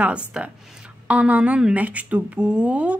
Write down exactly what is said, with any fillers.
yazdı. Ananın məktubu